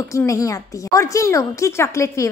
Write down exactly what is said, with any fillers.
cooking नहीं आती है और जिन लोगों की चॉकलेट फेवरेट